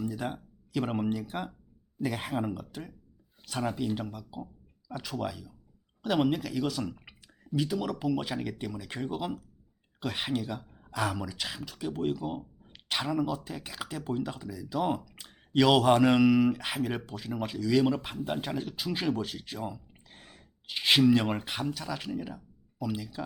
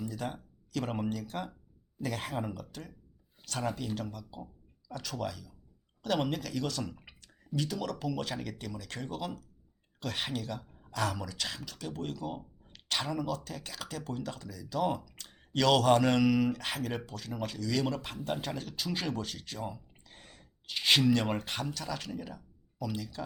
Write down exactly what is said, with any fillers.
입니다. 이 말은 뭡니까? 내가 행하는 것들 사람 앞에 인정받고 아 좋아요. 그 다음 뭡니까? 이것은 믿음으로 본 것이 아니기 때문에 결국은 그 행위가 아무리 참 좋게 보이고 잘하는 것 같아 깨끗해 보인다 하더라도 여호와는 행위를 보시는 것을 외모로 판단치 않으시고 중심을 보시죠. 심령을 감찰하시느니라. 뭡니까?